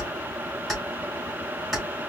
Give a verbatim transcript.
(no speech)